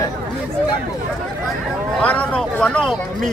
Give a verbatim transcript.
I don't know, well, no, me.